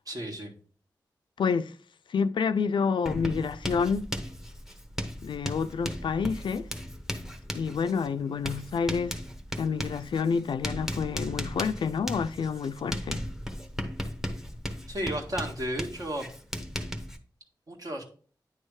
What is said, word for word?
Sí, sí. Pues siempre ha habido migración de otros países y bueno, en Buenos Aires la migración italiana fue muy fuerte, ¿no? O ha sido muy fuerte. Sí, bastante. De hecho, muchos